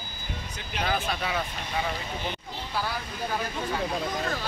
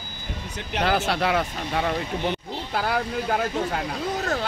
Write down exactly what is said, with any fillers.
দাঁড়া দাঁড়া দাঁড়া একটু বন্ধু তারা যারা কেউ চায় না।